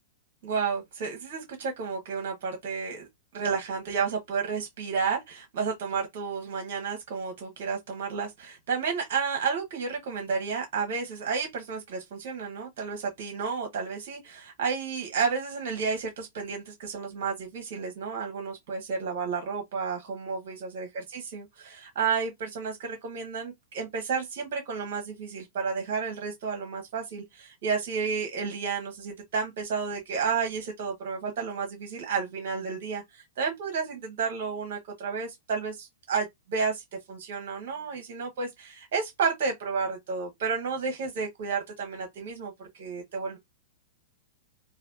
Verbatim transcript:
Guau, se sí se escucha como que una parte relajante, ya vas a poder respirar, vas a tomar tus mañanas como tú quieras tomarlas. También, ah, algo que yo recomendaría, a veces, hay personas que les funciona, ¿no? Tal vez a ti no, o tal vez sí. Hay a veces en el día hay ciertos pendientes que son los más difíciles, ¿no? Algunos puede ser lavar la ropa, home office o hacer ejercicio. Hay personas que recomiendan empezar siempre con lo más difícil para dejar el resto a lo más fácil. Y así el día no se siente tan pesado de que, ay, ya hice todo, pero me falta lo más difícil al final del día. También podrías intentarlo una que otra vez, tal vez ah, veas si te funciona o no, y si no, pues es parte de probar de todo, pero no dejes de cuidarte también a ti mismo porque te vuelve